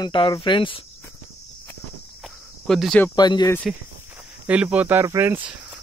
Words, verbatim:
ఉంటారు ఫ్రెండ్స్, కొద్దిసేపు పని చేసి వెళ్ళిపోతారు ఫ్రెండ్స్.